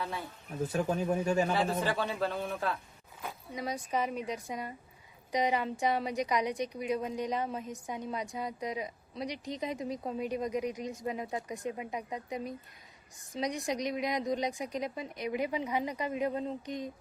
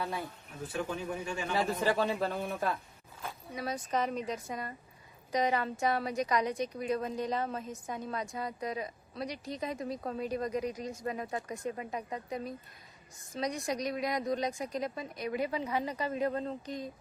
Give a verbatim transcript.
नाही. दुसरं कोणी बनवतो त्यांना दुसरं कोणी बनवू नका. नमस्कार, मी दर्शना. तर आमचा म्हणजे कालच एक व्हिडिओ बनलेला महेशचा आणि माझा. तर म्हणजे ठीक आहे, तुम्ही कॉमेडी वगैरे रील्स बनवतात, कसे पण टाकतात, तर मी म्हणजे सगळी व्हिडिओना दुर्लक्ष केले. पण एवढे पण घाण नका व्हिडिओ बनवू की